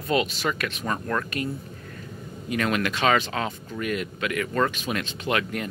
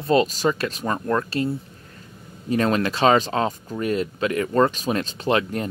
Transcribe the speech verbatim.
volt circuits weren't working, you know, when the car's off grid, but it works when it's plugged in.